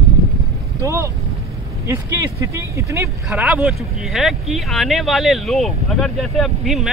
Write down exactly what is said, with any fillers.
तो इसकी स्थिति इतनी खराब हो चुकी है कि आने वाले लोग, अगर जैसे अभी मैं